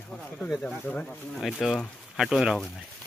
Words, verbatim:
Itu hatua raw kan.